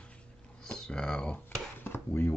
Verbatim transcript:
So we